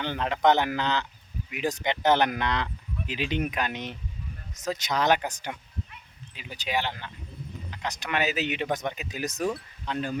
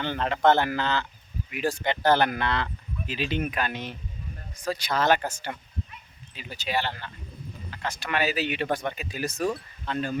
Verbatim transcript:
నడపాలన్నా videos పెట్టాలన్నా editing కానీ so చాలా కష్టం దీంట్లో చేయాలన్నా. ఆ కష్టం అనేది యూట్యూబర్స్ వరకే తెలుసు. అండ్